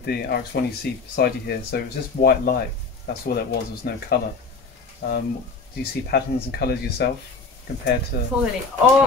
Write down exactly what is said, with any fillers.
The R X one you see beside you here, so it was just white light, that's all it was, there was no colour. Um, do you see patterns and colours yourself compared to... Totally. Oh.